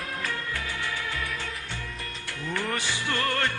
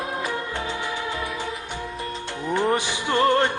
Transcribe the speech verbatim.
Gusto